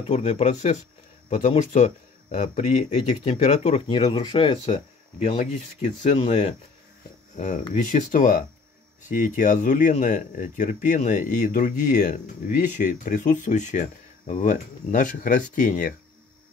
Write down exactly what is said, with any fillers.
температурный процесс, потому что при этих температурах не разрушаются биологически ценные вещества. Все эти азулены, терпены и другие вещи, присутствующие в наших растениях.